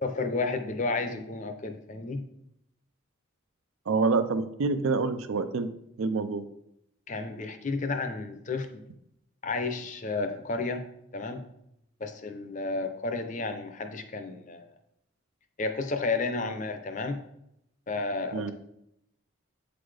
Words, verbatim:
توفر الواحد باللي هو عايز يكون او كده، فاهمني؟ هو لا، طب احكي لي كده، قول لي، شوقتني، ايه الموضوع؟ كان بيحكي لي كده عن طفل عايش آه، في قرية، تمام. بس القرية دي يعني محدش كان، هي قصة خيالية نوعا ما، تمام. امم.